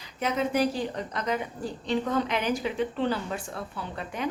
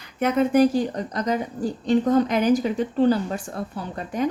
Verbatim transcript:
क्या करते हैं कि अगर इनको हम अरेंज करके टू नंबर्स फॉर्म करते हैं